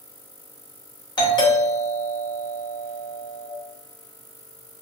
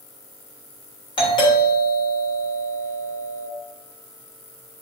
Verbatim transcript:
(no speech)